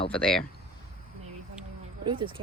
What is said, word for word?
over there. Maybe something like that.